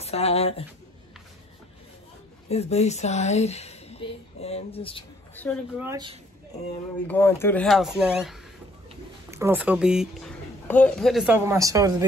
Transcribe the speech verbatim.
Side. It's Bayside. And just show the garage. And we going through the house now. Also be put put this over my shoulders.